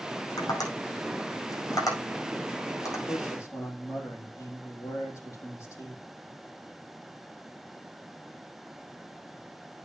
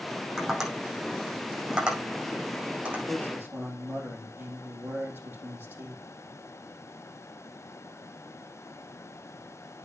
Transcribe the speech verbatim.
This when I'm muttering angry words between his teeth.